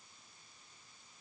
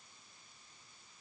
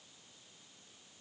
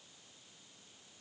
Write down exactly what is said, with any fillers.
(no speech)